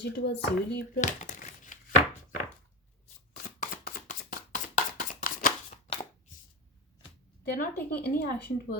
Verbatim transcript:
towards you, Libra. They're not taking any action towards